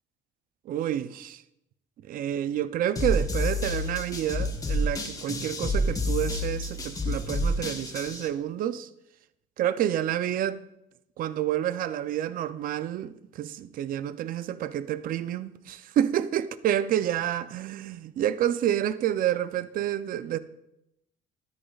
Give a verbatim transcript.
Uy, eh, yo creo que después de tener una vida en la que cualquier cosa que tú desees se te- la puedes materializar en segundos, creo que ya la vida, cuando vuelves a la vida normal, que, s- que ya no tienes ese paquete premium, creo que ya, ya consideras que de repente de- de-